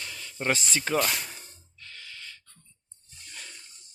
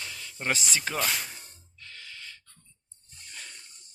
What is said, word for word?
рассека.